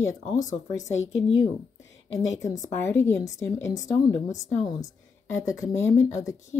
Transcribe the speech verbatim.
he hath also forsaken you. And they conspired against him, and stoned him with stones. At the commandment of the king,